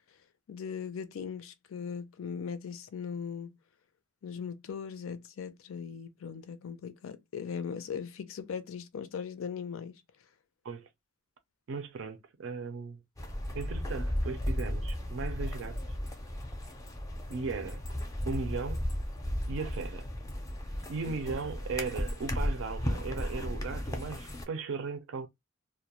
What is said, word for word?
de gatinhos que, que metem-se no, nos motores, etcétera. E pronto, é complicado. É, eu fico super triste com histórias de animais. Pois. Mas pronto. Hum, entretanto, depois tivemos mais dois gatos. E era o Migão e a Fera. E o Migão era o Paz d'Alva. Era, era o gato mais pachorrento que